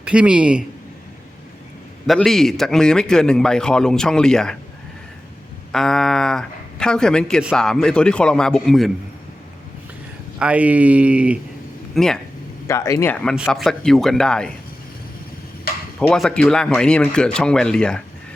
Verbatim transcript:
ที่มีดัตลี่จากมือไม่เกินหนึ่งใบคอลงช่องเลียอ่าถ้าแข่งเป็นเกรดสามไอตัวที่คอลงมาบวกหมื่นไอเนี่ยกับไอเนี่ยมันซับสกิลกันได้เพราะว่าสกิลล่างหอยนี่มันเกิดช่องแวนเลีย